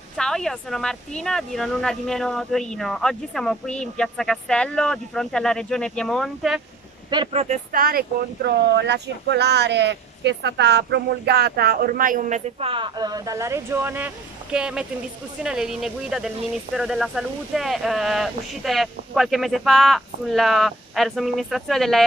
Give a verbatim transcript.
Ciao, io sono Martina di Non Una di Meno Torino. Oggi siamo qui in Piazza Castello di fronte alla Regione Piemonte per protestare contro la circolare che è stata promulgata ormai un mese fa eh, dalla Regione, che mette in discussione le linee guida del Ministero della Salute eh, uscite qualche mese fa sulla eh, somministrazione della